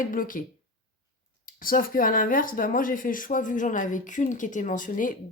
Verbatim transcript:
être bloqué. Sauf qu'à l'inverse, bah, moi j'ai fait le choix, vu que j'en avais qu'une qui était mentionnée,